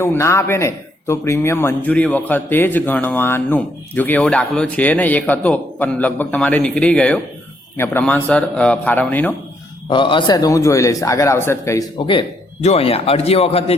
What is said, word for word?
એવું ના આપે ને તો પ્રીમિયમ મંજૂરી વખતે જ ગણવાનું. જો કે એવો દાખલો છે ને એક હતો પણ લગભગ તમારે નીકળી ગયો પ્રમાણસર ફાળવણીનો હશે તો હું જોઈ લઈશ, આગળ આવશે જ કહીશ. ઓકે, જો અહીંયા અરજી વખતે